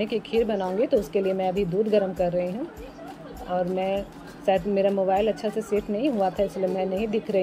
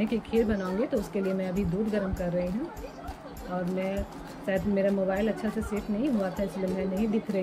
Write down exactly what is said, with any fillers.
कि खीर बनाऊंगी तो उसके लिए मैं अभी दूध गर्म कर रही हूँ और मैं शायद मेरा मोबाइल अच्छा से सेट नहीं हुआ था इसलिए मैं नहीं दिख रही।